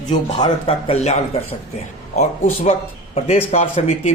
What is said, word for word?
जो भारत का कल्याण कर सकते हैं। और उस वक्त प्रदेश कार्य समिति